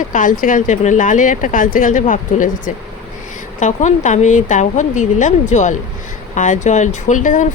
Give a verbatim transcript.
কালচে কালচে মানে লালের একটা কালচে কালচে ভাব চলে এসেছে। তখন আমি তখন দিয়ে দিলাম জল, আর জল ঝোলটা যখন